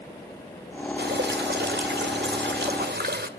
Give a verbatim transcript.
(no speech)